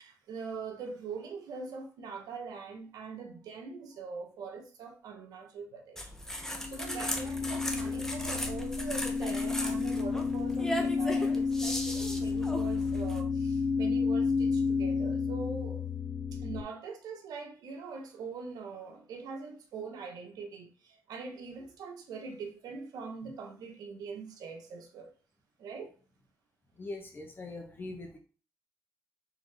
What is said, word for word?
The, the rolling hills of Nagaland and the dense uh, forests of Arunachal Pradesh. So the wetlands of Manipur also there, and the waterfalls of Yes, Nepal. exactly. It's like you know many worlds, uh, many worlds stitched together. So Northeast is like you know its own. Uh, it has its own identity, and it even stands very different from the complete Indian states as well, right? Yes, yes, I agree with you.